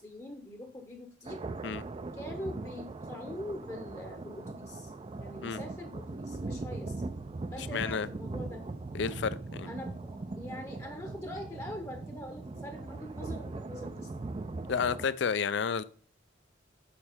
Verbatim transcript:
المصريين بيروحوا بيجوا كتير مم. كانوا بيطلعوه بال- بالاتوبيس، يعني مم. بيسافر بالاتوبيس مش هيص. بس ايه رايك في اشمعنى؟ الموضوع ده؟ ايه الفرق يعني؟ انا يعني انا هاخد رايك الاول وبعد كده هقول لك الفرق بين وجهه نظر ووجهه نظر تسلا. لا انا طلعت يعني انا